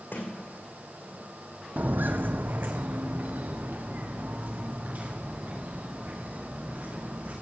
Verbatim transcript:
(no speech)